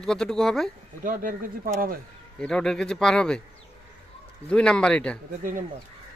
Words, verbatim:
কতটুকু হবে? এটাও দেড় কেজি পার হবে। এটাও দেড় কেজি পার হবে। দুই নাম্বার এটা। এটা দুই নাম্বার।